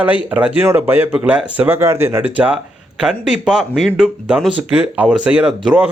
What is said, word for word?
ரஜினியோட பயோபிக்கில் சிவகார்த்திகேயன் நடித்தா கண்டிப்பாக மீண்டும் தனுஷுக்கு அவர் செய்கிற துரோகம்